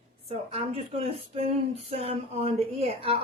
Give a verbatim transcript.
So I'm just going to spoon some onto it. I